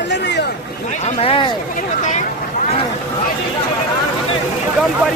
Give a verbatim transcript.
हम हैं